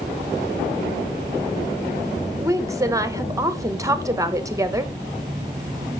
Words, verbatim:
Wiggs and I have often talked about it together.